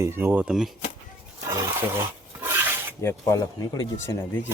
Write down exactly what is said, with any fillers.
જુઓ તમે એક પાલક નીકળી ગયું છે ને બીજી